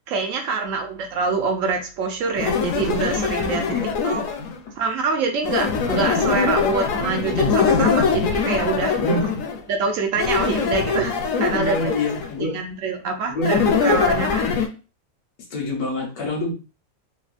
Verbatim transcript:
kayaknya karena udah terlalu overexposure ya, jadi udah sering lihat di TikTok. Somehow jadi nggak nggak selera buat lanjutin sampai tamat, jadi kayak udah udah tahu ceritanya, oh ya udah gitu, karena udah dengan trail apa trailernya. Setuju banget, kadang tuh